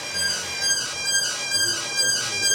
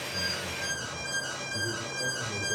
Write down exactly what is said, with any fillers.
(no speech)